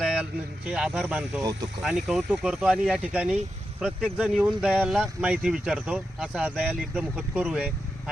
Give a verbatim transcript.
दयालचे आभार मानतो आणि कौतुक करतो आणि या ठिकाणी प्रत्येक जण येऊन दयालला माहिती विचारतो. असा दयाल एकदम होतकरू आहे.